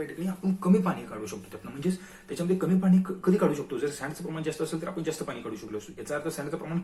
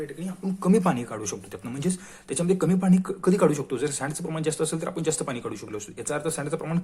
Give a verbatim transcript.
ठिकाणी आपण कमी पाणी काढू शकतो त्यातनं. म्हणजेच त्याच्यामध्ये कमी पाणी कधी काढू शकतो, जर सँडचं प्रमाण जास्त असेल तर आपण जास्त पाणी काढू शकलो असतो. याचा अर्थ सँडचं प्रमाण